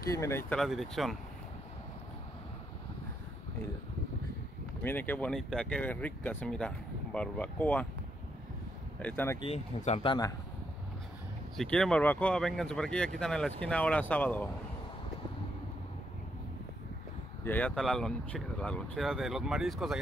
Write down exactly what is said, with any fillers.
Aquí, mira, ahí está la dirección. Miren qué bonita, qué rica se mira. Barbacoa. Ahí están aquí en Santana. Si quieren barbacoa, vénganse por aquí. Aquí están en la esquina ahora sábado. Y allá está la lonchera, la lonchera de los mariscos.